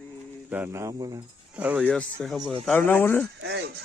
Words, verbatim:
તારું નામ બોલે. તારો યશ છે ખબર. તારું નામ બોલે.